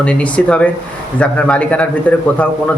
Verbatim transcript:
উনি নিশ্চিত হবেন যে আপনার মালিকানার ভিতরে কোথাও কোনো